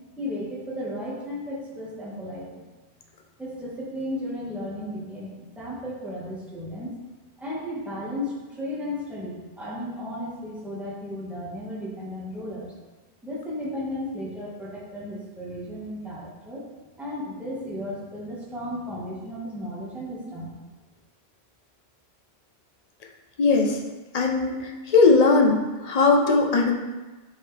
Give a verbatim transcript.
He waited for the right time to express them politely. His discipline during learning became example for other students, and he balanced trade and study, earning honestly so that he would uh, never depend on rulers. This independence later protected his spiritual and character, and these years built a strong foundation of his knowledge and wisdom. Yes, and he learned how to un-